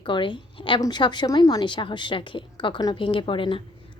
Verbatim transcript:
করে এবং সবসময় মনে সাহস রাখে, কখনো ভেঙে পড়ে না।